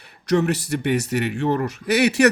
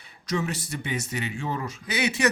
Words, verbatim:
Cömrə sizi bezdirir, yorur. E, ehtiyat